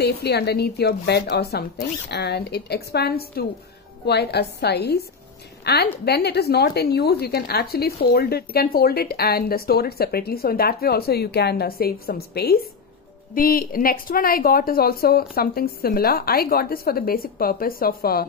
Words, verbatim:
safely underneath your bed or something, and it expands to quite a size. And when it is not in use, you can actually fold it. You can fold it and store it separately. So in that way also you can uh, save some space. The next one I got is also something similar. I got this for the basic purpose of uh,